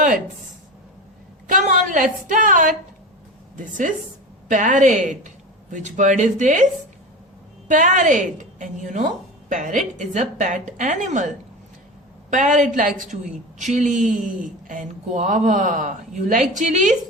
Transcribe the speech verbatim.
birds. Come on, let's start. This is parrot. Which bird is this? Parrot. And you know, parrot is a pet animal. Parrot likes to eat chili and guava. You like chilies?